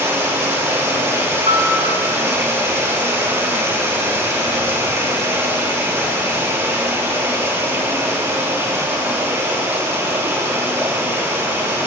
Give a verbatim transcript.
(no speech)